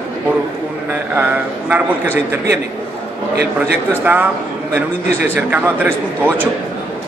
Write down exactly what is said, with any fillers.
por un, uh, un árbol que se interviene. El proyecto está en un índice cercano a tres punto ocho.